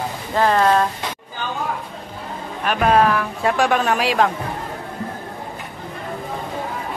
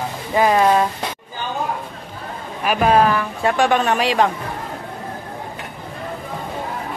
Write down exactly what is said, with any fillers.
Dah. Abang, siapa bang namanya bang?